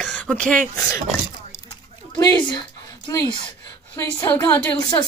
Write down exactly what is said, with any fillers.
Okay? Please, please, please tell God it'll